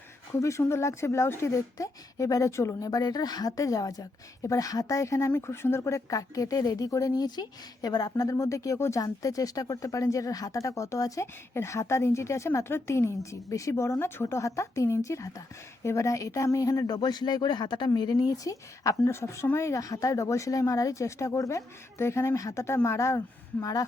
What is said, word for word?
খুবই সুন্দর লাগছে ব্লাউজটি দেখতে। এবারে চলুন এবার এটার হাতে যাওয়া যাক। এবার হাতা এখানে আমি খুব সুন্দর করে কেটে রেডি করে নিয়েছি। এবার আপনাদের মধ্যে কেউ কেউ জানতে চেষ্টা করতে পারেন যে এটার হাতাটা কত আছে। এর হাতার ইঞ্চিটি আছে মাত্র তিন ইঞ্চি, বেশি বড় না, ছোট হাতা, তিন ইঞ্চির হাতা। এবারে এটা আমি এখানে ডবল সেলাই করে হাতাটা মেরে নিয়েছি। আপনারা সবসময় হাতায় ডবল সেলাই মারারই চেষ্টা করবেন। তো এখানে আমি হাতাটা মারা মারা